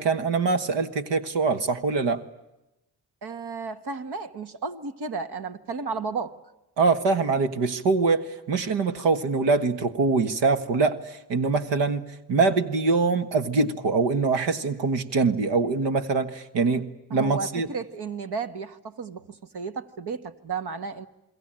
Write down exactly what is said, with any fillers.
كان أنا ما سألتك هيك سؤال، صح ولا لا؟ آه فهماك، مش قصدي كده، انا بتكلم على باباك. اه فاهم عليك، بس هو مش انه متخوف انه اولاده يتركوه ويسافروا، لا، انه مثلا ما بدي يوم افقدكم، او انه احس انكم مش جنبي، او انه مثلا يعني لما هو تصير. فكرة ان باب يحتفظ بخصوصيتك في بيتك ده معناه ان